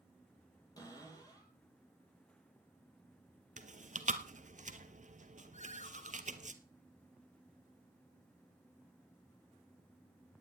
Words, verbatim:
(no speech)